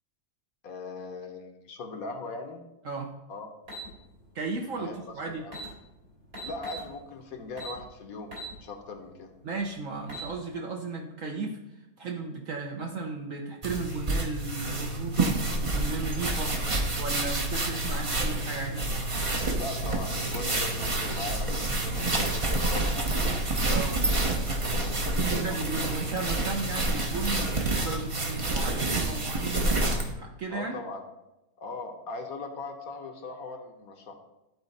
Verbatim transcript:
آه شرب القهوة يعني. اه. اه. كيف ولا عادي بتشرب بشرب عادي؟ قهوة. لا عادي، ممكن فنجان واحد في اليوم، مش أكتر من كده. ماشي، ما مش قصدي كده، قصدي انك كيف بتحب بت... مثلا بتحترم البنية المظبوطة النظيفة، ولا بتفرق معاك أي حاجة عادي؟ لا طبعا البن لازم يفرق معايا، حاجة كويسة. اه. في كده بيبقى مثلا يعني بيكون معينة ومعينة كده اه يعني. طبعا. اه عايز اقول لك واحد صاحبي بصراحة هو اللي مرشحه.